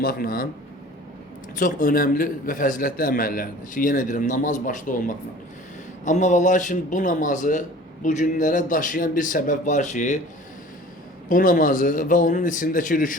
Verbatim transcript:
olmaqla çox önəmli və fəzilətli əməllərdir ki, yenə deyirəm, namaz başda olmaqla. Amma vallahi ki, bu namazı bu günlərə daşıyan bir səbəb var ki, bu namazı və onun içindəki rükün